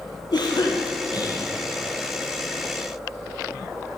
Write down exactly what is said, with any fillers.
(no speech)